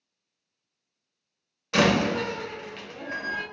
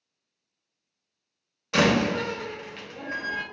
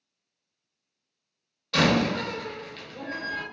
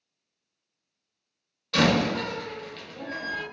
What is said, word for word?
(no speech)